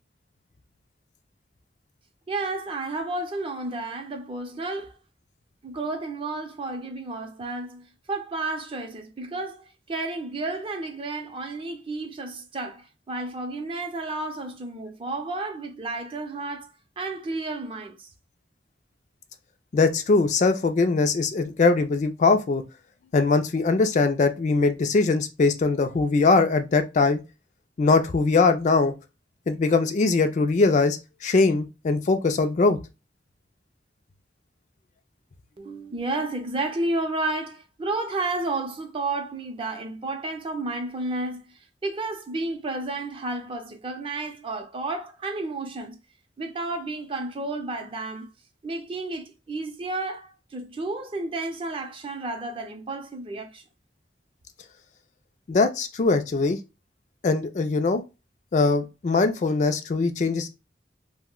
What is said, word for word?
Yes, I have also learned that the personal growth involves forgiving ourselves for past choices because carrying guilt and regret only keeps us stuck, while forgiveness allows us to move forward with lighter hearts and clear minds. That's true. Self forgiveness is incredibly powerful. And once we understand that we made decisions based on the who we are at that time, not who we are now, it becomes easier to realize shame and focus on growth. Yes, exactly, you're right. Growth has also taught me the importance of mindfulness because being present helps us recognize our thoughts and emotions without being controlled by them, making it easier to choose intentional action rather than impulsive reaction. That's true, actually. And uh, you know, uh, mindfulness truly changes